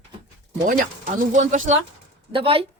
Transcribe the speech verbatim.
Моня, а ну вон пошла. Давай.